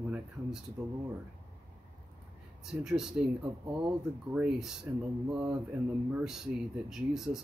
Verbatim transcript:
when it comes to the Lord. It's interesting, of all the grace and the love and the mercy that Jesus